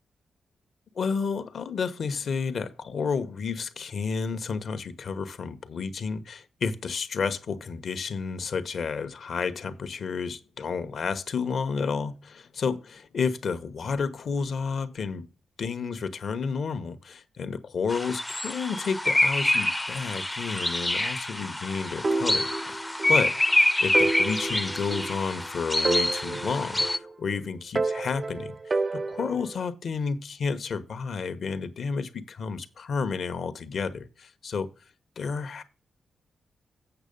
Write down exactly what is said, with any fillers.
Well, I'll definitely say that coral reefs can sometimes recover from bleaching if the stressful conditions, such as high temperatures, don't last too long at all. So, if the water cools off and things return to normal, then the corals can take the algae back in and also regain their color. But if the bleaching goes on for way too long or even keeps happening, the corals often can't survive and the damage becomes permanent altogether. So there